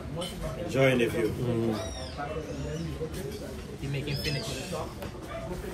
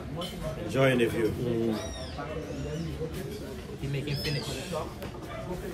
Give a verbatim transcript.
Enjoying the view. Mm. You making finish.